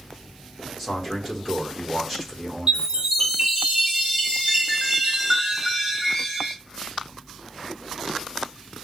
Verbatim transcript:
Sauntering to the door, he watched for the owner of that